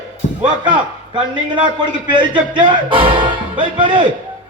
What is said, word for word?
ఒక కన్నింగ్ నా కొడుకు పేరు చెప్తే భయపడి